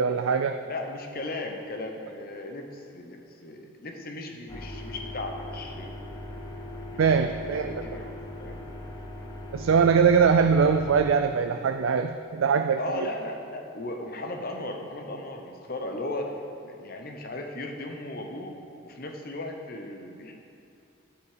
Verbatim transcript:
ولا حاجة؟ لا مش كلام كلام آه، لبس لبس لبس مش مش مش بتاعنا مش فاهم فاهم قصدك فاهم. بس هو انا كده كده بحب بيومي فؤاد يعني، فيضحكني عادي. يضحكنا اه كتير. لا لا و- ومحمد انور محمد انور مسخره اللي هو يعني مش عارف يرضي امه وابوه وفي نفس الوقت